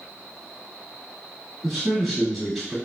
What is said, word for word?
The citizens expect